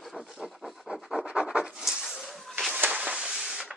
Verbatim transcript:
(no speech)